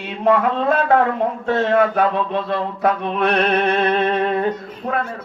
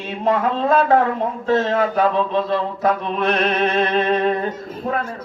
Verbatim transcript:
মহল্লাটার মধ্যে যাব গজব থাকবে।